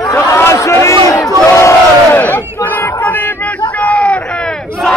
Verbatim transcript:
शबाश शरीफ